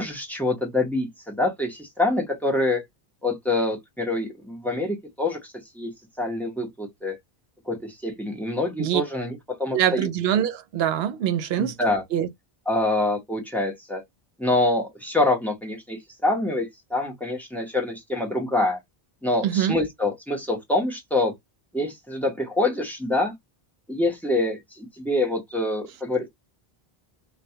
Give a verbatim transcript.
можешь чего-то добиться, да, то есть есть страны, которые, вот, вот, к примеру, в Америке тоже, кстати, есть социальные выплаты в какой-то степени, и многие Е тоже на них потом для остаются. определенных, да, меньшинств Да, есть. а, получается. Но все равно, конечно, если сравнивать, там, конечно, всё равно система другая. Но Мгм. смысл смысл в том, что если ты туда приходишь, да, если те тебе вот, э, как говорится